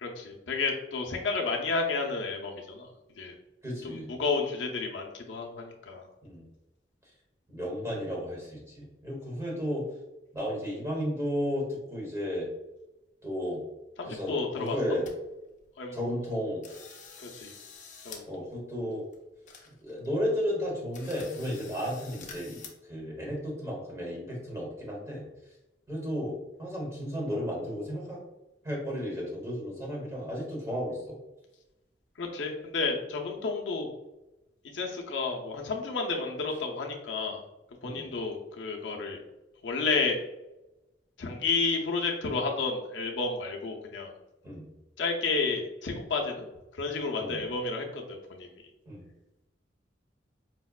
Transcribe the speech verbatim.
그렇지. 되게 또 생각을 많이 하게 하는 앨범이잖아. 이게 좀 그치. 무거운 주제들이 많기도 하고 하니까. 음, 명반이라고 할 수 있지. 그리고 그 후에도 나온 이제 이방인도 듣고 이제 또 삼십 해서 도 그 들어봤어? 후에 얼마, 저금통 그렇지. 어 저금통. 그것도 노래들은 다 좋은데 물론 이제 나한테는 이제 그 에넥도트만큼의 임팩트는 없긴 한데 그래도 항상 준수한 노래 만들고 생각할 거리를 이제 던져주는 사람이라 아직도 좋아하고 있어. 그렇지. 근데 저금통도 이센스가 뭐 한 삼 주 만에 만들었다고 하니까 그 음, 본인도 그거를 원래 장기 프로젝트로 하던 앨범 말고 그냥 음, 짧게 치고 빠지는 그런 식으로 만든 음, 앨범이라 했거든, 본인이. 음.